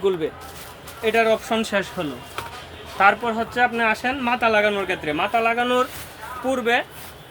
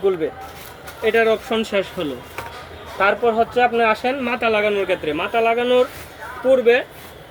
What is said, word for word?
খুলবে, এটার অপশন শেষ হলো। তারপর হচ্ছে আপনি আসেন মাথা লাগানোর ক্ষেত্রে। মাথা লাগানোর পূর্বে